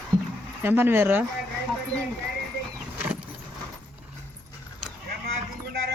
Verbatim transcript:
ఏం పని వేర్రా